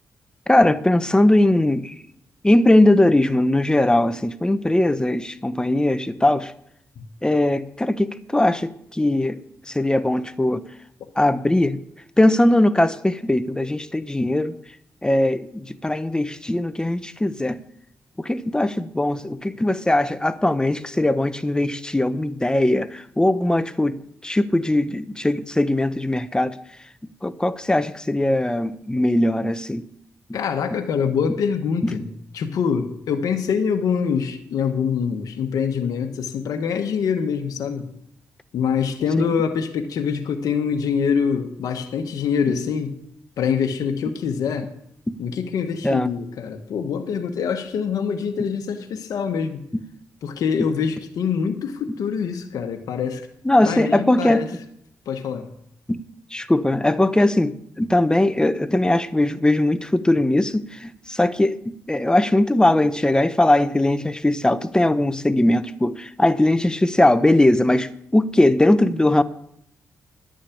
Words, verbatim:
Cara, pensando em empreendedorismo no geral, assim, tipo empresas, companhias e tal, é, cara, o que que tu acha que seria bom, tipo, abrir, pensando no caso perfeito, da gente ter dinheiro é, de, para investir no que a gente quiser. O que que tu acha bom, o que que você acha atualmente que seria bom a gente investir? Alguma ideia ou alguma, tipo, tipo de, de segmento de mercado? Qual, qual que você acha que seria melhor, assim? Caraca, cara, boa pergunta. Tipo, eu pensei em alguns, em alguns empreendimentos assim para ganhar dinheiro mesmo, sabe? Mas tendo Sim. a perspectiva de que eu tenho dinheiro, bastante dinheiro assim, para investir no que eu quiser, no que que eu É. investiria, cara? Pô, boa pergunta. Eu acho que no ramo de inteligência artificial mesmo, porque eu vejo que tem muito futuro isso, cara. Parece, Não, para assim, é mim porque parece. Pode falar. Desculpa, é porque assim, também, eu, eu também acho que vejo, vejo muito futuro nisso, só que é, eu acho muito vago a gente chegar e falar inteligência artificial. Tu tem algum segmento, tipo, ah, inteligência artificial, beleza, mas o que dentro do ramo?